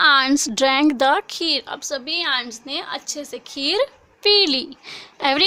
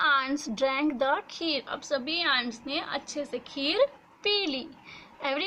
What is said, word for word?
ants drank the kheer. अब सभी ants ने अच्छे से खीर पी ली. Every